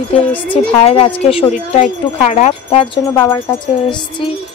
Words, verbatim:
এসেছি। ভাইয়ের আজকে শরীরটা একটু খারাপ, তার জন্য বাবার কাছে এসেছি।